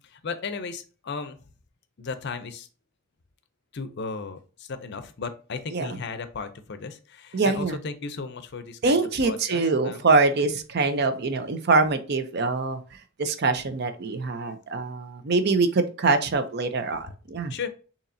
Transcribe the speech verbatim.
But anyways, um, the time is too uh it's not enough, but I think we Yeah. had a part two for this. Yeah, And also yeah. thank you so much for this kind of Thank you podcast. too Um for this kind of, you know, informative uh, discussion that we had. Uh, maybe we could catch up later on. Yeah. sure.